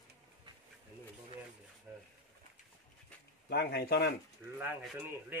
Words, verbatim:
อันนี้โมเมนต์เออล่างไห้เท่านั้นล่างไห้เท่านี้เล